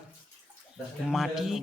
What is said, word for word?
মাটি